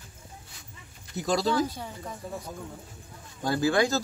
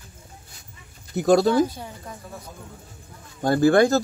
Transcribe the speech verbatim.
কি করো তুমি? মানে বিবাহিত?